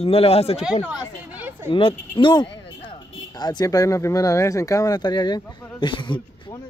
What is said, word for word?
¿No le vas a hacer chupón? Bueno, así dice. No, no. Ah, siempre hay una primera vez en cámara, estaría bien. No, pero es